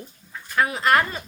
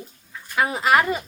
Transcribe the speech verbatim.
ang araw